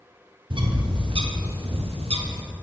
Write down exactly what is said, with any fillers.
(no speech)